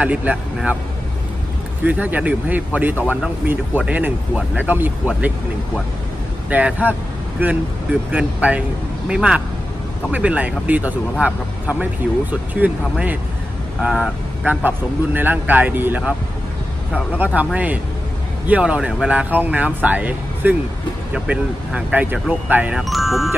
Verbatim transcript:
ลิตรแล้วนะครับคือถ้าจะดื่มให้พอดีต่อวันต้องมีขวดได้หนึ่งขวดแล้วก็มีขวดเล็กหนึ่งขวดแต่ถ้าเกินดื่มเกินไปไม่มากก็ไม่เป็นไรครับดีต่อสุขภาพครับทำให้ผิวสดชื่นทำให้การปรับสมดุลในร่างกายดีแล้วครับแล้วก็ทำให้เยี่ยวเราเนี่ยเวลาเข้าห้องน้ำใสซึ่งจะเป็นห่างไกลจากโรคไตนะครับผมจะ